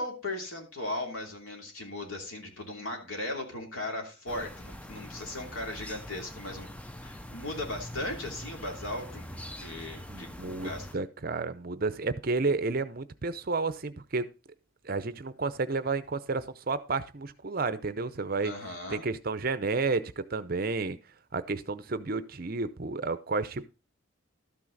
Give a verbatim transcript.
o percentual, mais ou menos, que muda, assim, tipo, de um magrelo pra um cara forte? Não precisa ser um cara gigantesco, mas muda bastante, assim, o basalto de, de gasto? Muda, cara, muda. Assim. É porque ele, ele é muito pessoal, assim, porque a gente não consegue levar em consideração só a parte muscular, entendeu? Você vai. Tem Aham. questão genética também, a questão do seu biotipo, eh, quais tipos